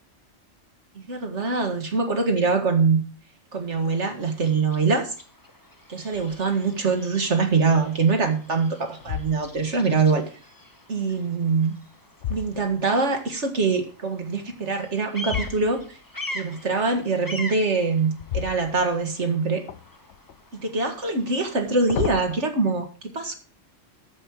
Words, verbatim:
Es verdad, yo me acuerdo que miraba con, con mi abuela las telenovelas, que a ella le gustaban mucho, entonces yo las miraba, que no eran tanto capaz para mi edad, pero yo las miraba igual. Y mm, me encantaba eso que como que tenías que esperar, era un capítulo que mostraban y de repente era a la tarde siempre, y te quedabas con la intriga hasta el otro día, que era como, ¿qué pasó?